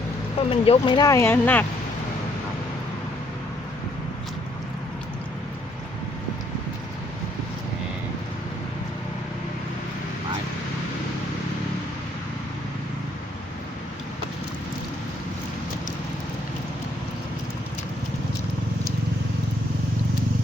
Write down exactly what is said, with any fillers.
เพราะมันยกไม่ได้ไงหนัก